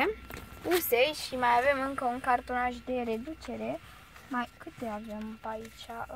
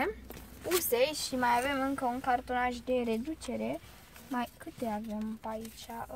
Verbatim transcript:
puse și mai avem încă un cartonaj de reducere. Mai câte avem pe aici?